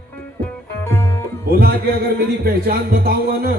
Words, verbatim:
बोला कि अगर मेरी पहचान बताऊंगा ना